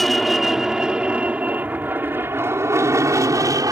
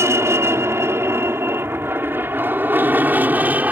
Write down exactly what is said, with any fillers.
(no speech)